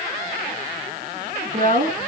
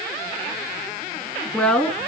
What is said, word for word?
Well,